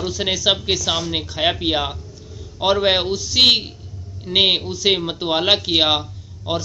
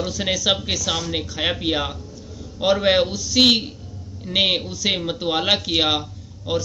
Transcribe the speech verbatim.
उसने सबके सामने खाया पिया और वह उसी ने उसे मतवाला किया और